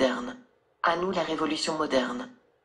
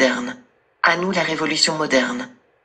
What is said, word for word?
moderne. À nous la révolution moderne.